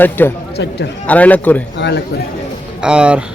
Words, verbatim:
চারটা চারটা আড়াই লাখ করে আড়াই লাখ করে আর